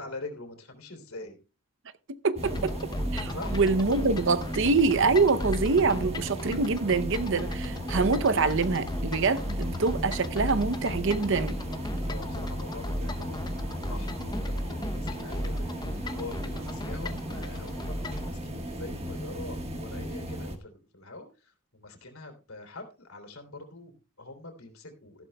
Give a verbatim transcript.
على رجله ما تفهميش ازاي. تمام. والموضة تغطيه، ايوه فظيع، بيبقوا شاطرين جدا جدا. هموت واتعلمها بجد، بتبقى شكلها ممتع جدا. فماسكاهم ماسكين ازاي الطياره وانا هي كده في في الهواء، وماسكينها بحبل علشان برضو هم بيمسكوا